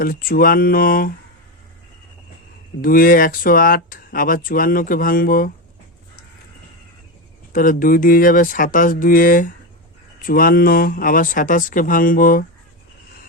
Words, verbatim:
তাহলে চুয়ান্ন দুয়ে একশো আট, আবার চুয়ান্নকে ভাঙবো, তাহলে দুই দিয়ে যাবে সাতাশ, দুয়ে চুয়ান্ন, আবার সাতাশকে ভাঙবো,